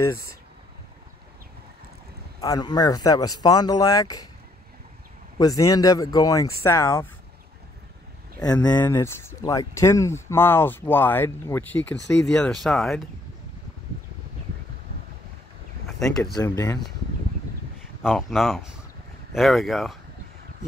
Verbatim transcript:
Is I don't remember if that was Fond du Lac, was the end of it going south, and then it's like ten miles wide, which you can see the other side. I think it zoomed in. Oh no, there we go.